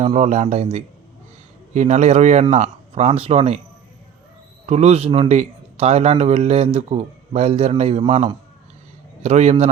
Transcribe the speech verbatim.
లో ల్యాండ్ అయింది. ఈ నెల ఇరవై ఏడున ఫ్రాన్స్లోని టులూజ్ నుండి థాయిలాండ్ వెళ్లేందుకు బయలుదేరిన ఈ విమానం ఇరవై ఎనిమిదిన